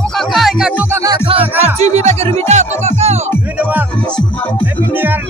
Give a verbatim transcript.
Tuh kakak, ikan tuh kakak, kaji bi pakai rumita tuh kakak. Ini doang. Tapi ini kan